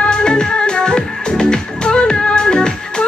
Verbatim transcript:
(no speech)